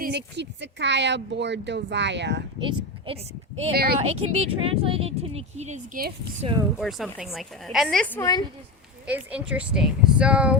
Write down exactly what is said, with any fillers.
Nikitskaya Bordovaya. It's it's it, Very uh, it can be translated to Nikita's gift, so or something like that. And this one is interesting. So